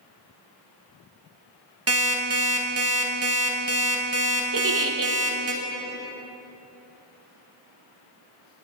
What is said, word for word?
(no speech)